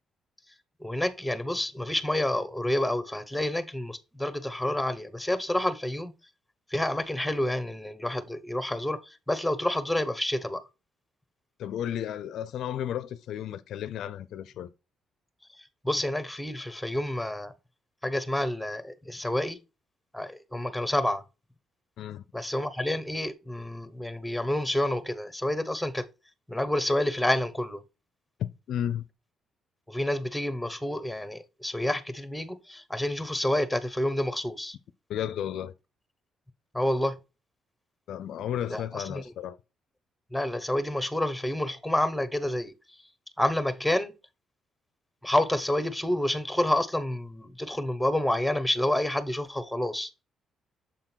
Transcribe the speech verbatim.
وهناك يعني بُص ما فيش مَيّة قريبة أوي، فهتلاقي هناك المس درجة الحرارة عالية، بس هي بصراحة الفيوم فيها أماكن حلوة يعني إن الواحد يروحها يزورها، بس لو تروح هتزورها يبقى في الشتا بقى. طب قول لي، اصل انا عمري ما رحت الفيوم، ما تكلمني عنها كده شويه. بُص هناك في في الفيوم آه، حاجة اسمها ال السواقي، ع هم كانوا سبعة، امم. بس هم حاليًا إيه، إمم، يعني بيعملوا لهم صيانة وكده. السواقي ديّة أصلًا كانت من أكبر السواقي اللي في العالم كله، امم. وفي ناس بتيجي مشهور يعني سياح كتير بييجوا عشان يشوفوا السواقي بتاعة الفيوم دي مخصوص. بجد والله؟ آه والله. لا، ما- عمري ما لأ سمعت عنها أصلًا الصراحه. لأ، السواقي دي مشهورة في الفيوم، والحكومة عاملة كده زي عاملة مكان محاوطة السواقي دي بسور، وعشان تدخلها أصلًا تدخل من بوابة معينة، مش اللي هو أي حد يشوفها وخلاص.